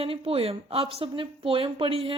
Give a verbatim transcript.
यानी पोएम। आप सबने पोएम पढ़ी है।